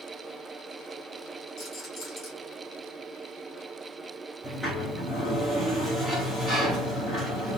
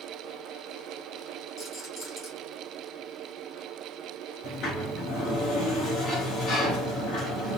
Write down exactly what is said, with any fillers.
(no speech)